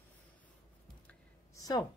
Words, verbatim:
So